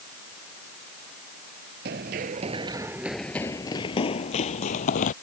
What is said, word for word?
(no speech)